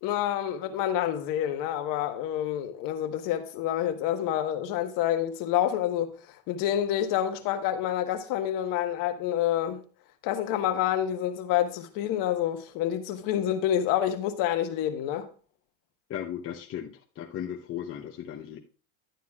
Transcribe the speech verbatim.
Na, wird man dann sehen, ne? Aber ähm, also bis jetzt sage ich jetzt erstmal, scheint es da irgendwie zu laufen. Also mit denen, die ich da Rücksprache gehalten, meiner Gastfamilie und meinen alten äh, Klassenkameraden, die sind soweit zufrieden. Also wenn die zufrieden sind, bin ich es auch. Ich muss da ja nicht leben, ne? Ja gut, das stimmt. Da können wir froh sein, dass Sie da nicht leben.